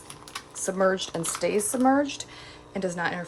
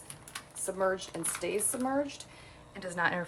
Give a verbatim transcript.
submerged and stays submerged and does not interfere